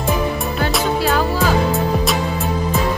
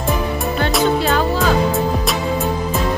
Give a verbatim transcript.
अंशु क्या हुआ?